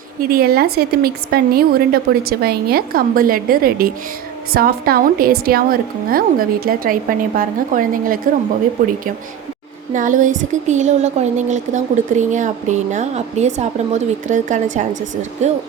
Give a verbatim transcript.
இது எல்லாம் சேர்த்து மிக்ஸ் பண்ணி உருண்டை பிடிச்சி வைங்க. கம்பு லட்டு ரெடி. சாஃப்டாகவும் டேஸ்டியாகவும் இருக்குங்க. உங்கள் வீட்டில் ட்ரை பண்ணி பாருங்கள். குழந்தைங்களுக்கு ரொம்பவே பிடிக்கும். நாலு வயசுக்கு கீழே உள்ள குழந்தைங்களுக்கு தான் கொடுக்குறீங்க அப்படின்னா அப்படியே சாப்பிடும்போது விற்கிறதுக்கான சான்சஸ் இருக்குது.